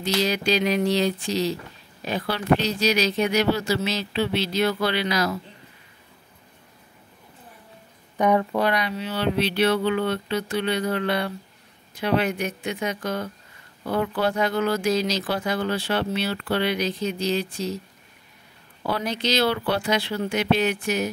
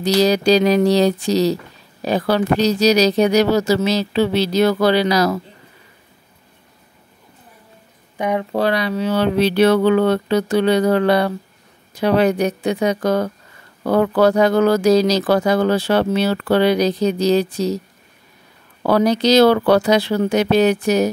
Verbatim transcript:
দিয়ে টেনে নিয়েছি। এখন ফ্রিজে রেখে দেব, তুমি একটু ভিডিও করে নাও। তারপর আমি ওর ভিডিওগুলো একটু তুলে ধরলাম, সবাই দেখতে থাকো। ওর কথাগুলো দেইনি, কথাগুলো সব মিউট করে রেখে দিয়েছি। অনেকেই ওর কথা শুনতে পেয়েছে।